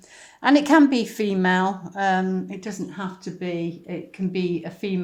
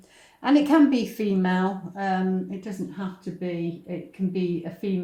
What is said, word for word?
and it can be female. Um, it doesn't have to be, it can be a female